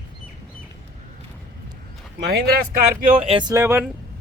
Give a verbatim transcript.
Mahindra Scorpio S eleven